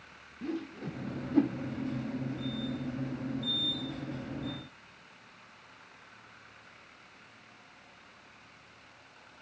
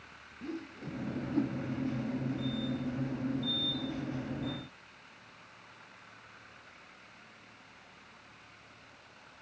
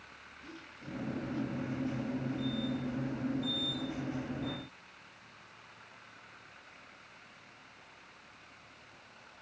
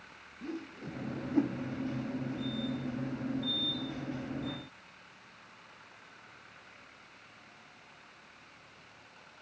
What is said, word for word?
(no speech)